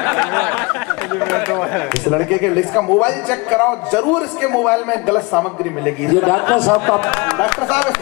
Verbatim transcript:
इस लड़के के इसका मोबाइल चेक कराओ, जरूर इसके मोबाइल में गलत सामग्री मिलेगी। ये डॉक्टर साहब का डॉक्टर साहब